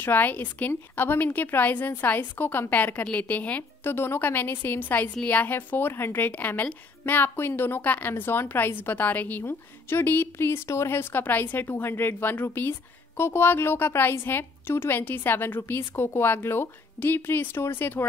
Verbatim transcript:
Dry skin. अब हम इनके प्राइस एंड साइज को कंपेयर कर लेते हैं। तो दोनों का मैंने सेम साइज लिया है चार सौ एम एल। मैं आपको इन दोनों का अमेजॉन प्राइस बता रही हूँ। जो डीप रिस्टोर है उसका प्राइस है two hundred one rupees. Cocoa glow का प्राइस है to twenty seven rupees. Cocoa glow deep restore से थोड़ा